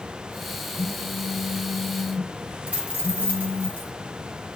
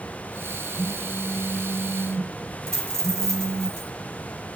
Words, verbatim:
(no speech)